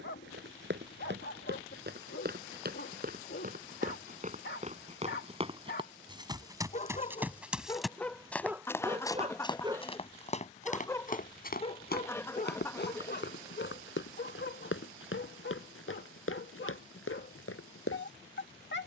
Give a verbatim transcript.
(no speech)